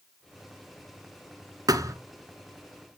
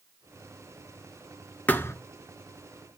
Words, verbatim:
(no speech)